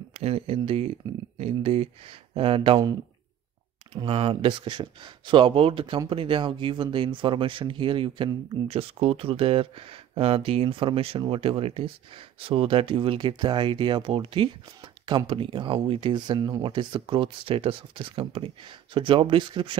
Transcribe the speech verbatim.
in, in the in the uh, down uh, discussion. So about the company, they have given the information here. You can just go through there uh, the information, whatever it is, so that you will get the idea about the company, how it is and what is the growth status of this company. So job description